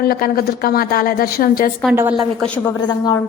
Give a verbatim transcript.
కనకదుర్గ మాత ఆలయ దర్శనం చేసుకోవడం వల్ల మీకు శుభప్రదంగా ఉంటుంది.